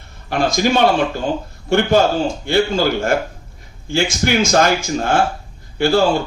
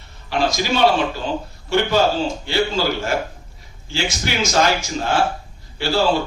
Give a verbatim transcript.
ஆனால் சினிமாவில் மட்டும் குறிப்பாக அதுவும் இயக்குநர்களை எக்ஸ்பீரியன்ஸ் ஆயிடுச்சுன்னா ஏதோ அவங்க